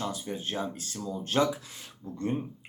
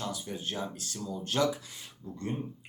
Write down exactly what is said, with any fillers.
şans vereceğim isim olacak. Bugün